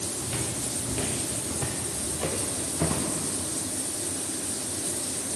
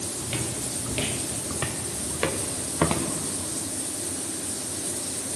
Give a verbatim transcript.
(no speech)